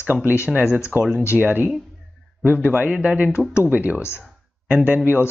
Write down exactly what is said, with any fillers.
completion, as it's called in G R E, we've divided that into two videos, and then we also